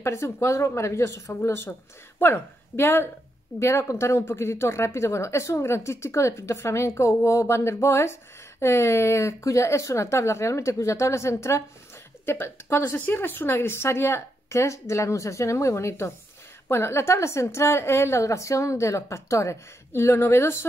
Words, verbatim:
parece un cuadro maravilloso, fabuloso. Bueno, voy a, voy a contar un poquitito rápido. Bueno, es un gran artístico de pintor flamenco, Hugo van der Boes, eh, cuya es una tabla realmente, cuya tabla central, de, cuando se cierra es una grisaria que es de la Anunciación, es muy bonito. Bueno, la tabla central es la adoración de los pastores. Lo novedoso